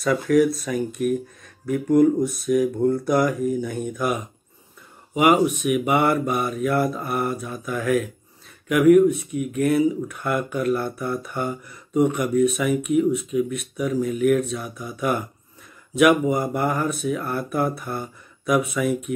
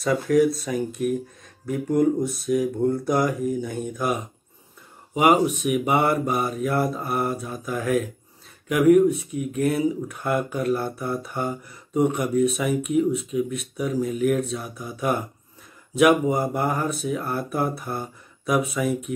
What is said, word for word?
सफ़ेद संकी विपुल उससे भूलता ही नहीं था। वह उससे बार बार याद आ जाता है। कभी उसकी गेंद उठा कर लाता था तो कभी संकी उसके बिस्तर में लेट जाता था। जब वह बाहर से आता था तब संकी